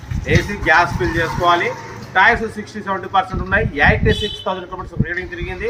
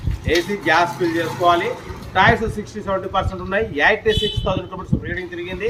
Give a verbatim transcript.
AC gas fill చేసుకోవాలి. Tyres sixty seventy percent ఉన్నాయి. Eighty six thousand kilometres reading తిరిగింది.